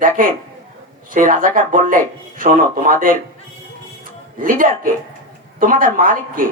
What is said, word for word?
দেখেন সেই রাজাকার বললেন, শোনো তোমাদের লিডারকে, তোমাদের মালিককে